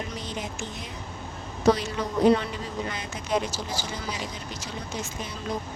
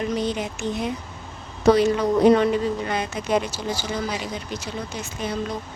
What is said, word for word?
में ही रहती है, तो इन लोग इन्होंने भी बुलाया था कि अरे चलो चलो हमारे घर भी चलो, तो इसलिए हम लोग